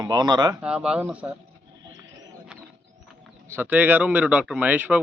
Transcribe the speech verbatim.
బాగున్నారా? బాగున్నా సార్. సత్యయ్య గారు, మీరు డాక్టర్ మహేష్ బాబు